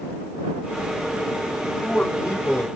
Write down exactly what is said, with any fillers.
Poor people.